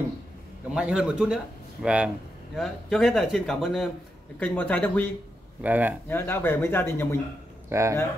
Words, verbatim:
mạnh hơn một chút nữa. Vâng. Nhá. Trước hết là xin cảm ơn kênh Bonsai Đắc Huy. Vâng ạ. Nhá, đã về với gia đình nhà mình. Vâng. Nhá.